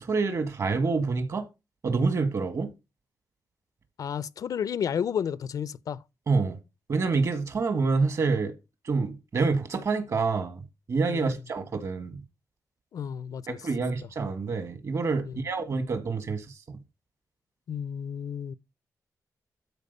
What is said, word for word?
스토리를 다 알고 보니까 아, 너무 재밌더라고. 아, 스토리를 이미 알고 보니까 더 재밌었다. 어. 왜냐면 이게 처음에 보면 사실 좀 내용이 복잡하니까 이해하기가 음, 쉽지 않거든. 어, 맞아. 백 퍼센트 이해하기 진짜. 쉽지 않은데 이거를 음, 이해하고 보니까 너무 재밌었어. 음,